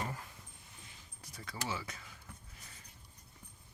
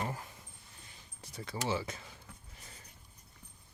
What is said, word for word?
Let's take a look.